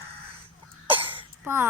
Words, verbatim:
Pa